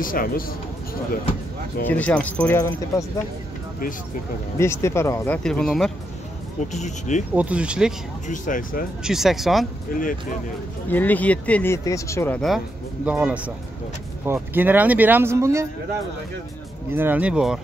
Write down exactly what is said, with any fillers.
Ishamiz juda. Kelishamiz To'ryarim tepasida. besh teparoq. besh teparoqda. Telefon nomer o'ttiz uchlik o'ttiz uchlik uch yuz sakson uch yuz sakson ellik yetti ellik yetti ga chiqishaveradi. Xudo xolasa. Xo'p, generalni beramizmi bunga? Beramiz aka. Generalni bor.